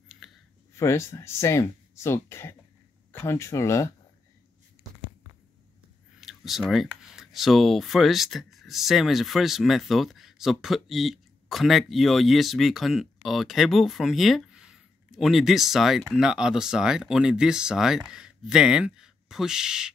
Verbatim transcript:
First, same. So controller. Sorry. So first, same as the first method. So put connect your U S B con uh, cable from here. Only this side, not other side. Only this side. Then push